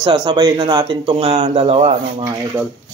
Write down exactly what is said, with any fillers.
Sasabayin na natin itong uh, dalawa, no, mga idol.